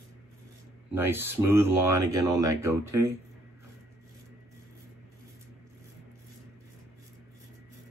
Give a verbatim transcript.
Nice smooth line again on that goatee.